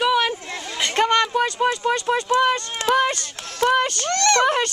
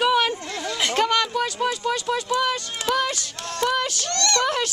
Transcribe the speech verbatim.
going. Come on, push, push, push, push, push, push, push, push.